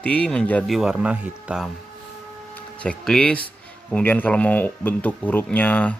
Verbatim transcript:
menjadi warna hitam. Checklist. Kemudian kalau mau bentuk hurufnya